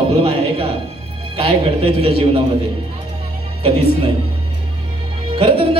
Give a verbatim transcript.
Problem आहे का? काय घडतंय तुझ्या जीवनामध्ये? कधीच नाही खरं तर.